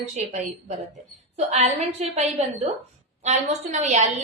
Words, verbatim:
Shape I ಬರುತ್ತೆ. So almond shape I ಬಂದು almost ನಾವು ಎಲ್ಲ